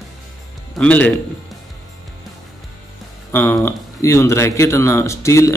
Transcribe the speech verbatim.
ಆಮೇಲೆ ಈ ಒಂದು ರ್ಯಾಕೆಟನ್ನು ಸ್ಟೀಲ್